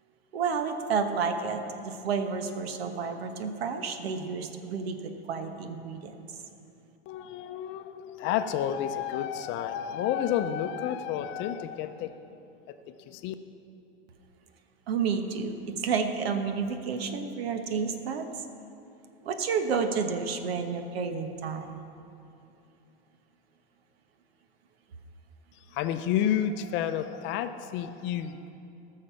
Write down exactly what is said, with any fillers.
Well, it felt like it. The flavors were so vibrant and fresh. They used really good quality ingredients. That's always a good sign. I'm always on the lookout for authentic ethnic, ethnic cuisine. Oh, me too. It's like a mini vacation for your taste buds. What's your go-to dish when you're craving time? I'm a huge fan of Pad See Ew.